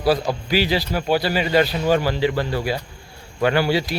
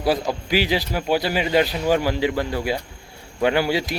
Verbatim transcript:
because अभी just मैं पहुंचा, मेरे दर्शन हुआ और मंदिर बंद हो गया, वरना मुझे तीन